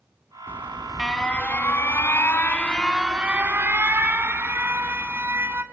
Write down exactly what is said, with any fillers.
(no speech)